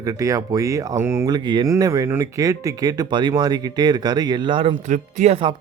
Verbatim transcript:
கிட்டயா போய் அவங்கவுங்களுக்கு என்ன வேணும்னு கேட்டு கேட்டு பரிமாறிக்கிட்டே இருக்காரு. எல்லாரும் திருப்தியா சாப்பிட்டு